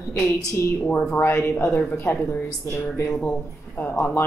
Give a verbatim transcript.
A A T or a variety of other vocabularies that are available uh, online.